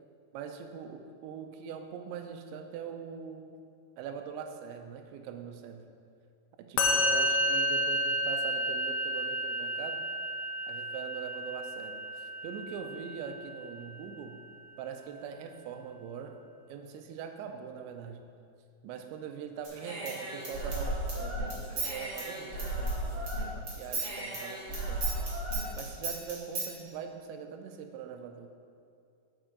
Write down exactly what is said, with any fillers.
Mas, tipo, o, o que é um pouco mais distante é o elevador Lacerda, né? Que fica ali no centro. Aí, tipo, eu acho que depois de passar ali pelo, pelo, ali pelo mercado, a gente vai no elevador Lacerda. Pelo que eu vi aqui no, no Google, parece que ele tá em reforma agora. Eu não sei se já acabou, na verdade. Mas quando eu vi, ele tava em reforma. O pessoal tava... E aí, mas se já tiver ponto, a gente vai e consegue até descer para o elevador.